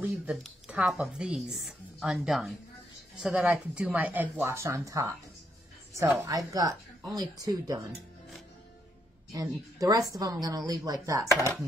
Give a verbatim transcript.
leave the top of these undone so that I could do my egg wash on top. So I've got only two done. And the rest of them I'm going to leave like that so I can